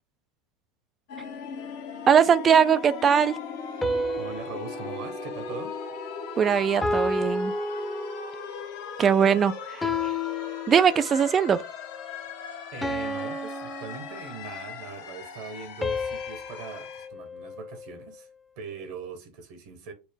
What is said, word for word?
Hola Santiago, ¿qué tal? Hola Rose, ¿cómo vas? ¿Qué tal todo? Pura vida, todo bien. Qué bueno. Dime, ¿qué estás haciendo? Eh, no, pues actualmente nada, la verdad estaba viendo sitios para pues, tomarme unas vacaciones, pero si te soy sincero,